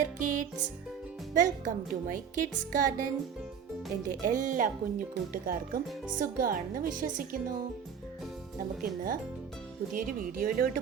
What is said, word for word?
Kids, welcome to my kids garden. എൻ്റെ എല്ലാ കുഞ്ഞു കൂട്ടുകാർക്കും സുഖമാണെന്ന് വിശ്വസിക്കുന്നു. നമുക്കിന്ന് പുതിയൊരു വീഡിയോയിലോട്ട്